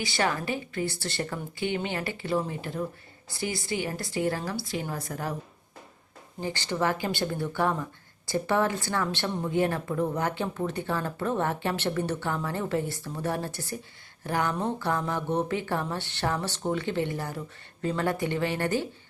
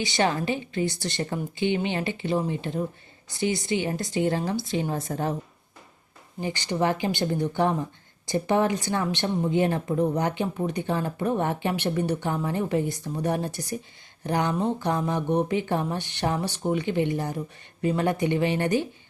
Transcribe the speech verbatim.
ఈష అంటే క్రీస్తు శకం, కిమి అంటే కిలోమీటరు, శ్రీశ్రీ అంటే శ్రీరంగం శ్రీనివాసరావు. నెక్స్ట్ వాక్యాంశ బిందు కామ. చెప్పవలసిన అంశం ముగియనప్పుడు, వాక్యం పూర్తి కానప్పుడు వాక్యాంశ బిందు కామ అని ఉపయోగిస్తాం. ఉదాహరణ వచ్చేసి రాము కామ గోపి కామ శ్యామ స్కూల్కి వెళ్ళారు. విమల తెలివైనది,